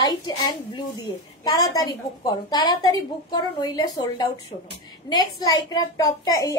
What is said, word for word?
White and blue দিয়ে তাড়াতাড়ি বুক করো, তাড়াতাড়ি বুক করো, নইলে সোল্ড আউট। শোনো নেক্সট লাইক্রার টপটা এই